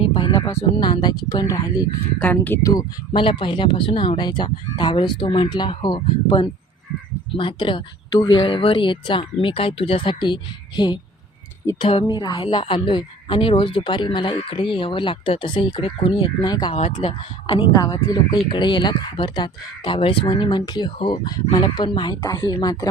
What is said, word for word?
मी पहिल्यापासून नांदायची पण राहिली, कारण की तू मला पहिल्यापासून आवडायचा. त्यावेळेस तो म्हटला हो, पण मात्र तू वेळेवर येत जा. मी काय तुझ्यासाठी हे इथं मी राहायला आलो आहे आणि रोज दुपारी मला इकडे यावं लागतं. तसं इकडे कोणी येत नाही गावातलं, आणि गावातली लोक इकडे यायला घाबरतात. त्यावेळेस मनी म्हटली हो, मला पण माहीत आहे, मात्र